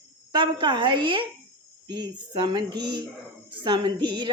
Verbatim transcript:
तब कहा ये कि समधी समधी